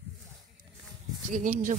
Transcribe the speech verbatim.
Sige, game.